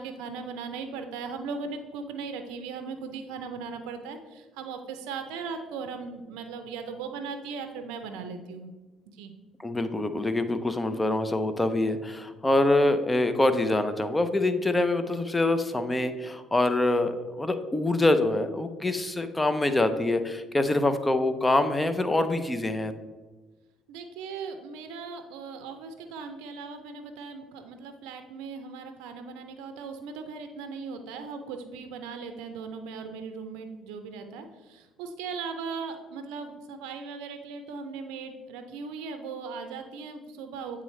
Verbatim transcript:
के खाना बनाना ही पड़ता है। हम लोगों ने कुक नहीं रखी हुई है, हमें खुद ही खाना बनाना पड़ता है। हम ऑफ़िस से आते हैं रात को और हम मतलब या तो वो बनाती है या फिर मैं बना लेती हूँ। जी। बिल्कुल, बिल्कुल। देखिए, बिल्कुल समझ पा रहा हूँ, ऐसा होता भी है। और एक और चीज़ जानना चाहूँगा, आपकी दिनचर्या में मतलब सबसे ज़्यादा समय और मतलब ऊर्जा जो है, वो किस काम में जाती है? क्या सिर्फ़ आपका वो काम है या फिर और भी चीज़ें हैं? देखिए, मेरा अ, ऑफ़िस के काम के अलावा मैंने बताया क मतलब फ्लैट में हमारा खाना बनाने का होता है, उसमें तो ख़ैर इतना नहीं होता है, हम कुछ भी बना लेते हैं दोनों, मैं और मेरी रूममेट जो भी रहता है। उसके अलावा मतलब सफाई वगैरह के लिए तो हमने मेड रखी हुई है, वो आ जाती हैं सुबह, वो